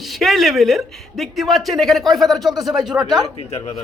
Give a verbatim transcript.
সেই লেভেলের দেখতে পাচ্ছেন। এখানে কয় ফেদার চলতেছে ভাই জোড়াটা? তিন চার ফেদার।